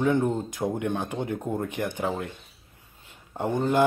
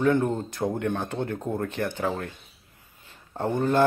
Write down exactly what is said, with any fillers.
Lendo Tuawu de Mato de Koro Kia Traoré. Awula